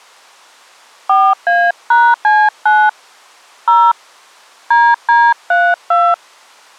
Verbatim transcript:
(no speech)